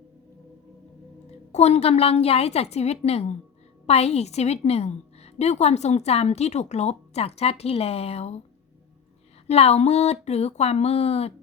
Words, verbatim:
คุณกำลังย้ายจากชีวิตหนึ่งไปอีกชีวิตหนึ่งด้วยความทรงจำที่ถูกลบจากชาติที่แล้วเหล่ามืดหรือความมืด